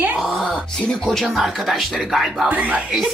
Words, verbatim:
Aa, senin kocanın arkadaşları galiba bunlar.